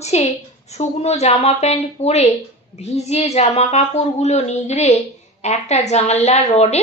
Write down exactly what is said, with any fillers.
হচ্ছে শুকনো জামা প্যান্ট পরে ভিজে জামা কাপড়গুলো নিগড়ে একটা জানলার রডে